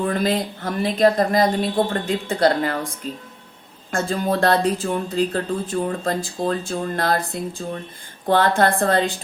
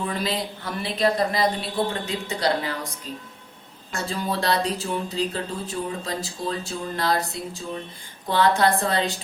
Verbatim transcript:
चूर्ण में हमने क्या करना है, अग्नि को प्रदीप्त करना है उसकी। अजुमोदादी चूर्ण, त्रिकटु चूर्ण, पंचकोल चूर्ण, नारसिंह चूर्ण, क्वाथ आसवारिष्ट